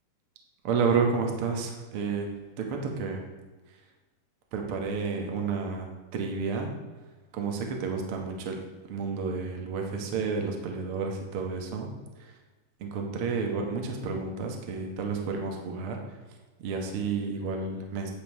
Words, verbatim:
Hola, bro, ¿cómo estás? Eh, te cuento que preparé una trivia. Como sé que te gusta mucho el mundo del U F C, de los peleadores y todo eso, encontré va- muchas preguntas que tal vez podríamos jugar y así igual me